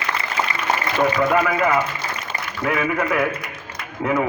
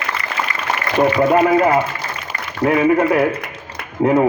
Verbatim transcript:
so ప్రధానంగా నేను ఎందుకంటే నేను